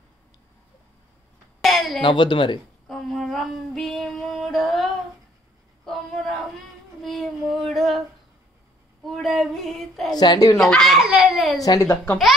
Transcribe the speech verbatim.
నవ్వొద్దు మరి. కొమరం భీముడో కొమరం భీముడో పుడమి శాండీ నవ్వుతున్నాడు. శాండీ దక్కం